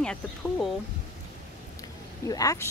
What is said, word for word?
at the pool, you actually